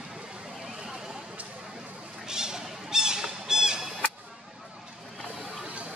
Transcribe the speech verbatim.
(no speech)